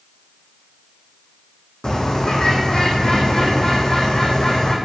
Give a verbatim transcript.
(no speech)